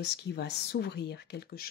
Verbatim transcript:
qui va s'ouvrir, quelque chose